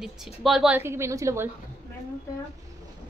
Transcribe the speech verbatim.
দিচ্ছি। বল বল কি কি মেনু ছিল বল। মেনুতে